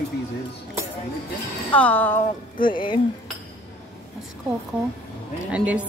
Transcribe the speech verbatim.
pieces. Oh, good. That's Coco. And this